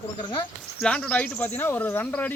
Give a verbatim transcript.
கொடுக்குறேங்க. பிளான்டோட ஹைட் பார்த்தீங்கன்னா ஒரு ரெண்டரை அடி